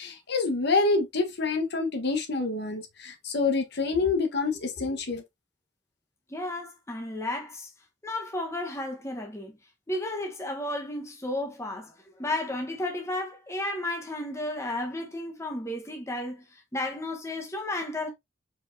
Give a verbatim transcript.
is very different from traditional ones, so retraining becomes essential. Yes, and let's not forget healthcare again because it's evolving so fast. By twenty thirty-five, A I might handle everything from basic di- diagnosis to mental